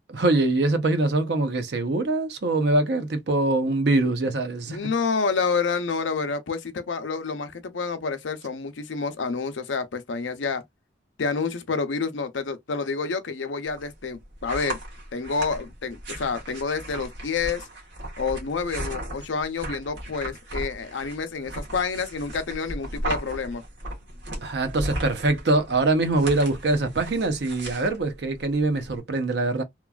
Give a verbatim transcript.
Oye, ¿y esas páginas son como que seguras o me va a caer tipo un virus, ya sabes? No, la verdad, no, la verdad, pues sí te pueden- lo, lo más que te pueden aparecer son muchísimos anuncios, o sea, pestañas ya de anuncios, pero virus no, te, te- te lo digo yo que llevo ya desde, a ver, tengo, te- o sea, tengo desde los diez o nueve o ocho años viendo pues eh, animes en esas páginas y nunca he tenido ningún tipo de problema. Ah, entonces perfecto. Ahora mismo voy a ir a buscar esas páginas y a ver pues qué, qué anime me sorprende, la verdad.